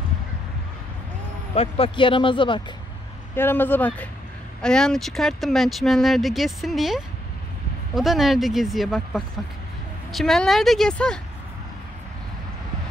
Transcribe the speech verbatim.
Bak bak yaramaza bak. Yaramaza bak. Ayağını çıkarttım ben çimenlerde gezsin diye. O da nerede geziyor? Bak bak bak. Çimenlerde gez ha.